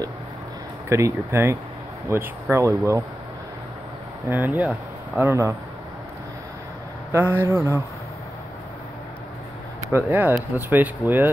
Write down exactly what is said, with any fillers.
could eat your paint, which probably will. And yeah, I don't know. I don't know. But yeah, that's basically it.